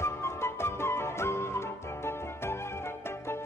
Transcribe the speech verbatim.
(no speech)